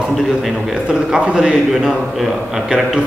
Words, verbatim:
जो है ना इस तरह काफ़ी सारे जो है ना कैरेक्टर